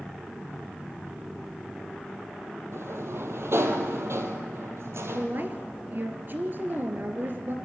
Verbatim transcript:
Like you're choosing another book